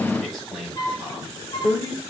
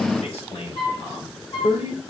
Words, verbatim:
explain. Um, thirty